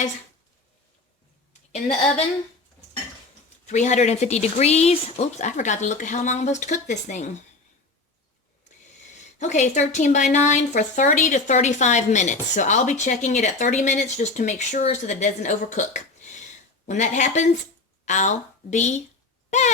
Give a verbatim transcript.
in the oven, three hundred fifty degrees. Oops, I forgot to look at how long I'm supposed to cook this thing. Okay, thirteen by nine for thirty to thirty-five minutes. So I'll be checking it at thirty minutes just to make sure so that it doesn't overcook. When that happens, I'll be